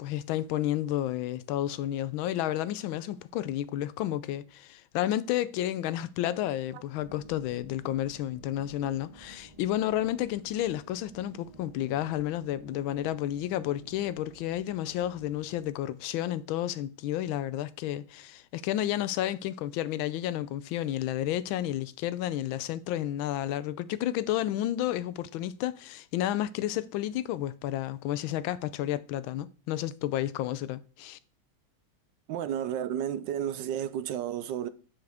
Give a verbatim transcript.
pues está imponiendo eh, Estados Unidos, ¿no? Y la verdad a mí se me hace un poco ridículo. Es como que realmente quieren ganar plata eh, pues a costa de- del comercio internacional, ¿no? Y bueno, realmente aquí en Chile las cosas están un poco complicadas, al menos de, de manera política. ¿Por qué? Porque hay demasiadas denuncias de corrupción en todo sentido y la verdad es que es que no, ya no saben quién confiar. Mira, yo ya no confío ni en la derecha, ni en la izquierda, ni en la centro, en nada. La- yo creo que todo el mundo es oportunista y nada más quiere ser político, pues para, como se dice acá, para chorear plata, ¿no? No sé en tu país cómo será. Bueno, realmente no sé si has escuchado sobre